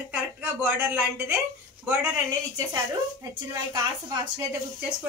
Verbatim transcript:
Correct గా border లాంటిదే border అనేది ఇచ్చేసారు. నచ్చిన వాళ్ళకి ఆల్సో ఫాస్ట్ గా అయితే బుక్ చేసుకోండి.